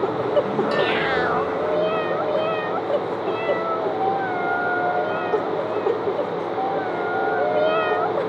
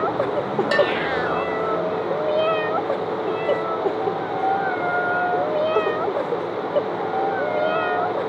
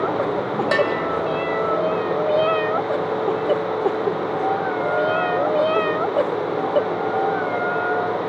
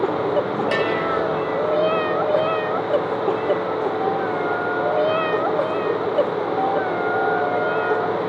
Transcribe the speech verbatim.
(no speech)